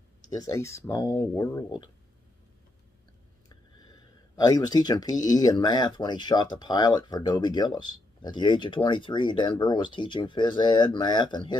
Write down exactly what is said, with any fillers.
is a small world. Uh, he was teaching P E and math when he shot the pilot for Dobie Gillis. At the age of twenty-three, Denver was teaching phys ed, math, and history